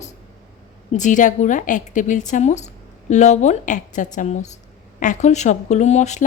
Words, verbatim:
জিরা গুঁড়া এক টেবিল চামচ, লবণ এক চা চামচ। এখন সবগুলো মশলা